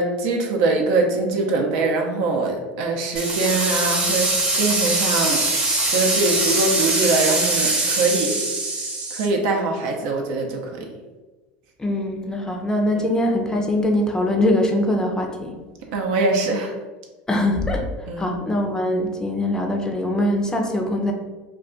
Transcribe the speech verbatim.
基础的一个经济准备，然后呃时间啊和精神上觉得自己足够独立了，然后可以可以带好孩子，我觉得就可以。嗯，那好，那那今天很开心跟你讨论这个深刻的话题。嗯，我也是。好，那我们今天聊到这里，我们下次有空再。